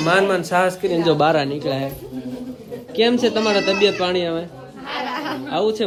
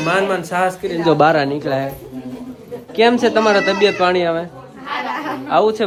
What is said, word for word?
માન માન સાહસ કરીને જો બહાર નીકળ્યા. કેમ છે તમારા તબિયત પાણી? આવે આવું છે